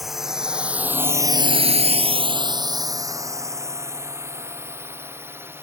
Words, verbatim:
(no speech)